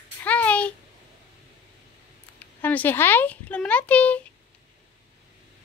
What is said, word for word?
Hi. Want to say hi, Illuminati?